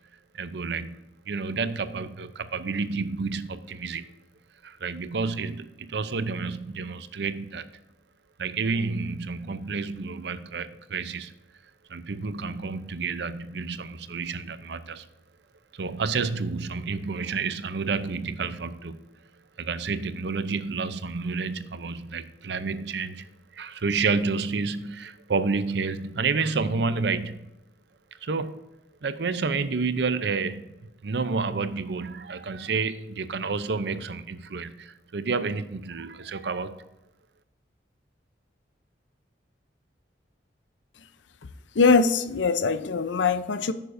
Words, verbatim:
I go like, you know, that capa- uh, capability breeds optimism, like because it it also demonst- demonstrates that, like even in some complex global cri- crisis, some people can come together to build some solution that matters. So access to some information is another critical factor. I can say technology allows some knowledge about like climate change, social justice, public health, and even some human rights. So, like when some individual uh, know more about the world, I can say they can also make some influence. So, do you have anything to talk about? Yes, yes, I do. My contribution